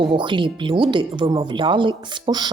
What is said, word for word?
Слово «хліб» люди вимовляли з пошаною.